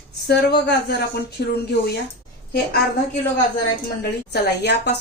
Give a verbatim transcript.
सर्व गाजर आपण चिरून घेऊया. हे अर्धा किलो गाजर आहेत मंडळी. चला यापासून